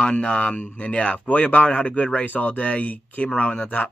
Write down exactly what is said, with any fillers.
On um, and yeah, William Byron had a good race all day. He came around in the top